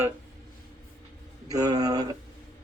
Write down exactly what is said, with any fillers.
the